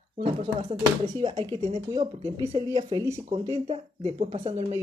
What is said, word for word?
una persona bastante depresiva, hay que tener cuidado porque empieza el día feliz y contenta, después pasando el medio